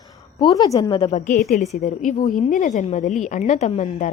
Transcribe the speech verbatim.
ಪೂರ್ವ ಜನ್ಮದ ಬಗ್ಗೆ ತಿಳಿಸಿದರು. ಇವು ಹಿಂದಿನ ಜನ್ಮದಲ್ಲಿ ಅಣ್ಣ ತಮ್ಮಂದರ